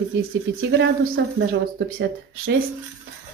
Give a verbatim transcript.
пятидесяти пяти градусов, даже вот сто пятьдесят шесть.